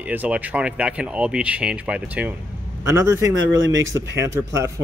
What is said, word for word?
is electronic, that can all be changed by the tune. Another thing that really makes the Panther platform